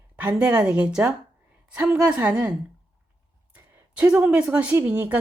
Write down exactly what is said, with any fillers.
반대가 되겠죠? 삼과 사는 최소금 배수가 십이니까